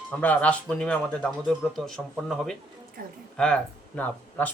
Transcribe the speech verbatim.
আমরা রাস পূর্ণিমা আমাদের দামোদর ব্রত সম্পন্ন হবে। হ্যাঁ না রাস